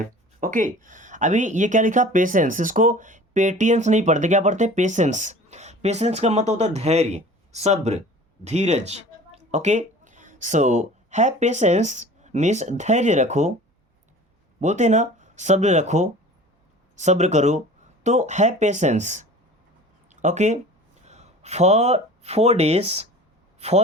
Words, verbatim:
Okay, अभी ये क्या लिखा, पेशेंस, इसको पेटियंस नहीं पढ़ते, क्या पढ़ते, पेशेंस। पेशेंस का मतलब होता है धैर्य, सब्र, धीरज। Okay, so have patience means धैर्य रखो, बोलते हैं ना सब्र रखो, सब्र करो, तो have patience. Okay, for four days